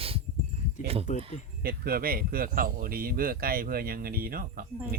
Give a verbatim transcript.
เปิดดิเฮ็ดเพื่อแว่เพื่อเข้าดีเพื่อใกล้เพื่อยังดีเนาะครับ